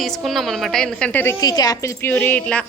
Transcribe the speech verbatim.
తీసుకున్నాం అనమాట. ఎందుకంటే రిక్కీకి యాపిల్ ప్యూరీ ఇట్లా